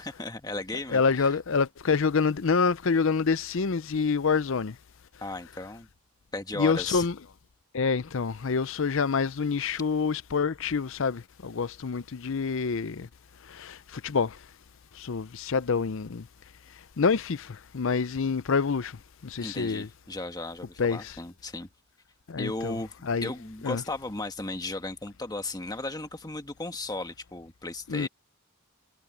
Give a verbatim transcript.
Ela é gamer? Ela joga, ela fica jogando, não, ela fica jogando The Sims e Warzone. Ah, então perde horas. E eu sou, é, então, aí eu sou já mais do nicho esportivo, sabe? Eu gosto muito de futebol. Sou viciadão em, não em FIFA, mas em Pro Evolution. Não sei Entendi. se já já já ouvi falar, sim, sim. É, Eu, então, aí, eu ah, gostava mais também de jogar em computador, assim. Na verdade, eu nunca fui muito do console, tipo hum, PlayStation,